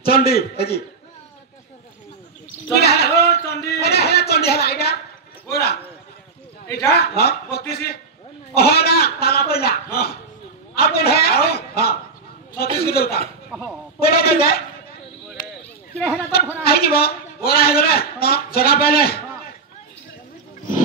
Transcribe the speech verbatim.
चंडी अजी चंडी हो चंडी अरे है चंडी है आइडा ओरा एटा हां बत्तीस ओहरा ताला पहिला हां आपण है हां छत्तीस को देवता कोडा दे के हेरा तो आई जीवो ओरा है रे हां जगह पहले